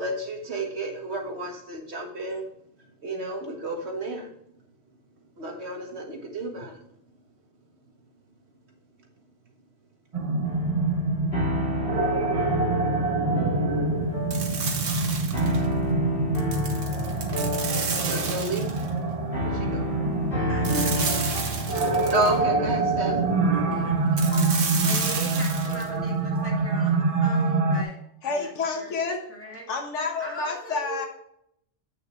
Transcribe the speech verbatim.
let you take it. Whoever wants to jump in, you know, we go from there. Love y'all, there's nothing you can do about it. Oh, okay, go ahead, Steph. Looks like you're on the phone, but hey, Pumpkin, I'm not on my side.